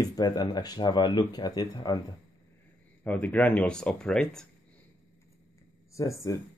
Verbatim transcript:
bed and actually have a look at it and how the granules operate. So it's